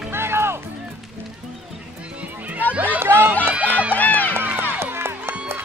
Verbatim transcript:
Middle! Go, go, go, go, go!